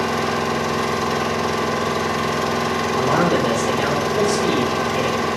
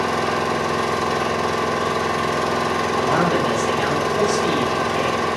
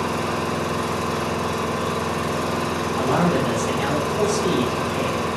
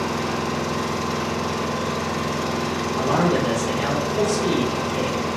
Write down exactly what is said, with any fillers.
Along with this, they now have full speed, hitting